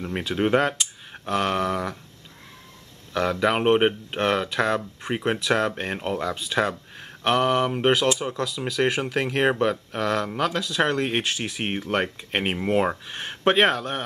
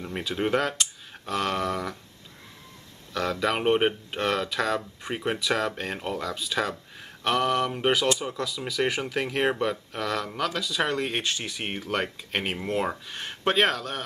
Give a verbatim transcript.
didn't mean to do that. Uh, uh, downloaded uh, tab, frequent tab, and all apps tab. Um, there's also a customization thing here, but uh, not necessarily H T C like anymore. But yeah. Uh,